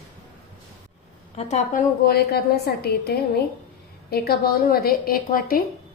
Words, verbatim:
आता आपण गोळे करण्यासाठी इथे मी एका बाउलमध्ये एक वाटी